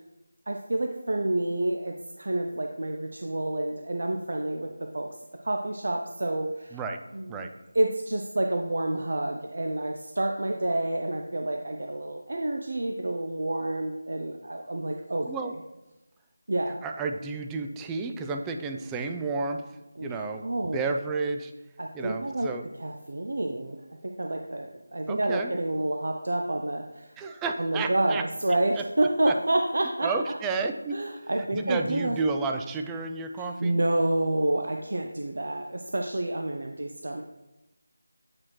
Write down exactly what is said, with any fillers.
I feel like for me, it's kind of like my ritual, and, and I'm friendly with the folks at the coffee shop. So Right, right. it's just like a warm hug. And I start my day and I feel like I get a little energy, get a little warm, and I, I'm like, okay. Well, Yeah. are, are- do you do tea? Because I'm thinking same warmth, you know, No, beverage, I you think know. I like the So caffeine. I think I like the, I think I like okay, getting a little hopped up on the on the drugs, right? okay. I D- think I Now, do you do. do a lot of sugar in your coffee? No, I can't do that, especially on an empty stomach.